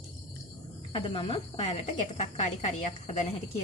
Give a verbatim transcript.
අද මම ඔයාලට ගැට තක්කාලි කරියක් හදන හැටි